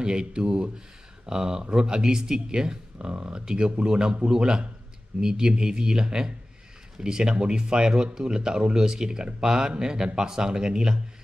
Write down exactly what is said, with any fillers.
iaitu uh, rod ugly stick ya, uh, tiga puluh enam puluh lah, medium heavy lah eh. Jadi saya nak modify rod tu, letak roller sikit dekat depan eh, dan pasang dengan ni lah.